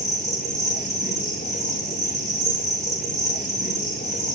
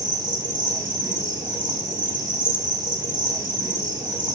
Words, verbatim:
(no speech)